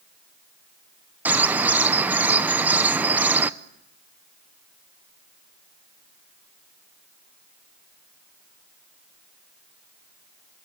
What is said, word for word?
(no speech)